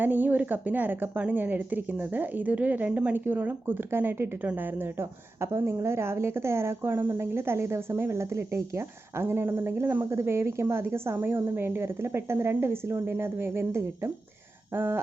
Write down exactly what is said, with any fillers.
ഞാൻ ഈ ഒരു കപ്പിന് അരക്കപ്പാണ് ഞാൻ എടുത്തിരിക്കുന്നത്. ഇതൊരു രണ്ട് മണിക്കൂറോളം കുതിർക്കാനായിട്ട് ഇട്ടിട്ടുണ്ടായിരുന്നു കേട്ടോ. അപ്പോൾ നിങ്ങൾ രാവിലെയൊക്കെ തയ്യാറാക്കുകയാണെന്നുണ്ടെങ്കിൽ തലേ ദിവസമേ വെള്ളത്തിലിട്ടേക്കുക. അങ്ങനെയാണെന്നുണ്ടെങ്കിൽ നമുക്കത് വേവിക്കുമ്പോൾ അധികം സമയമൊന്നും വേണ്ടി വരത്തില്ല. പെട്ടെന്ന് രണ്ട് വിസിൽ കൊണ്ട് തന്നെ അത് വെന്ത് കിട്ടും.